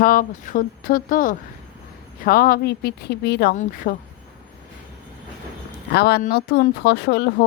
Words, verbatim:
সব শুদ্ধ তো, সবই পৃথিবীর অংশ। আবার নতুন ফসল হোক